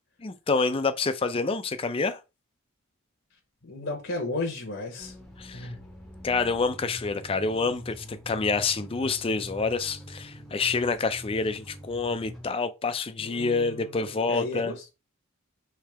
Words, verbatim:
Então, aí não dá pra você fazer, não? Pra você caminhar? Não dá porque é longe demais. Cara, eu amo cachoeira, cara. Eu amo pe- caminhar assim duas, três horas. Aí chega na cachoeira, a gente come e tal, passa o dia, depois E aí é volta. gostoso.